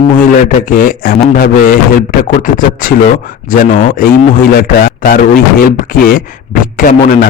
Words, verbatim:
মহিলাটাকে এমনভাবে হেল্পটা করতে চাচ্ছিল যেন এই মহিলাটা তার ওই হেল্পকে ভিক্ষা মনে না